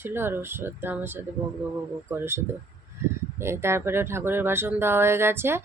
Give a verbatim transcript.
ছিল আর ওর সাথে আমার সাথে বক বক বক করে শুধু। তারপরে ঠাকুরের বাসন দেওয়া হয়ে গেছে।